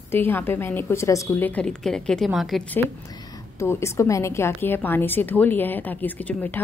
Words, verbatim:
तो यहाँ पे मैंने कुछ रसगुल्ले खरीद के रखे थे मार्केट से, तो इसको मैंने क्या किया है, पानी से धो लिया है ताकि इसकी जो मिठास